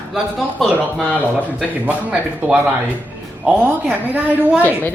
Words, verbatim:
เราจะต้องเปิดออกมาเหรอเราถึงจะเห็นว่าข้างในเป็นตัวอะไรอ๋อแกะไม่ได้ด้วย